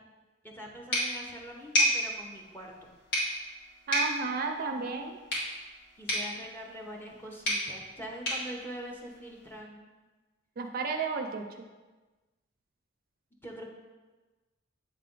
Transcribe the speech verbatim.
Yo estaba pensando en hacer lo mismo, pero con mi cuarto. Ajá, también. Quisiera arreglarle varias cositas. ¿Sabes cuando llueve se filtran? Las paredes o el techo. Yo creo